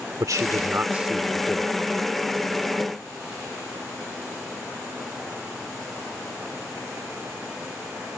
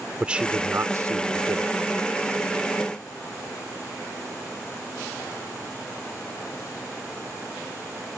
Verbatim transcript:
But she did not see who did it.